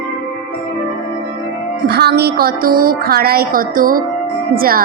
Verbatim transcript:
ভাঙে কত, খাড়ায় কত, যা